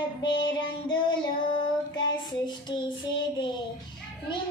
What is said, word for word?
ಬೇರೊಂದು ಲೋಕ ಸೃಷ್ಟಿಸಿದೆ.